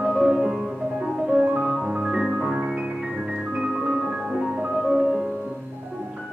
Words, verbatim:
(no speech)